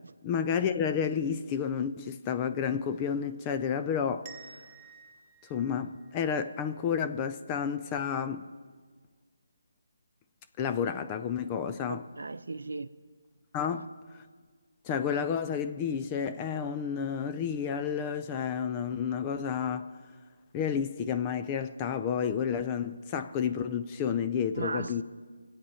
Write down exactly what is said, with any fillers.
magari era realistico, non ci stava gran copione, eccetera, però insomma era ancora abbastanza lavorata come cosa, Eh, sì, sì. no? Cioè quella cosa che dice è un real, cioè una, una cosa realistica, ma in realtà poi quella c'è un sacco di produzione dietro, Ma, s- capito?